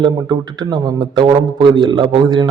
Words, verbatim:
மட்டும் விட்டுட்டு நம்ம மற்ற உடம்பு பகுதி எல்லா பகுதியிலையும்